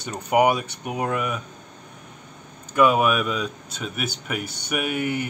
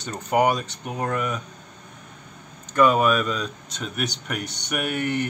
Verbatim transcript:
little file explorer, go over to this P C